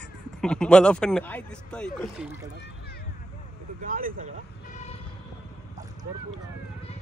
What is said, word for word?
मला पण नाही दिसतंय इकडे गाळ आहे सगळा भरपूर गाळ.